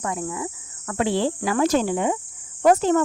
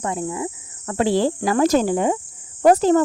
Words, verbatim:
பாருங்கள். அப்படியே நம்ம சேனலை ஃபர்ஸ்ட் டைமாக